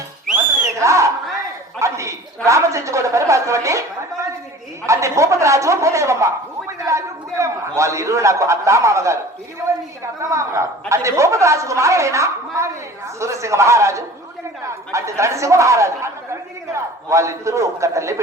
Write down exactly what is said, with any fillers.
అట్టి రామచంద్రుడు పరిపాలించబట్టి అట్టి భూపతి రాజు భూదేవమ్మ వాళ్ళు ఇరువురు నాకు అత్త మామగారు. అట్టి భూపతి రాజుకు మామయ్యన సూర్యసింహ మహారాజు అట్టి రణసింహ మహారాజు వాళ్ళిద్దరూ ఒక తల్లి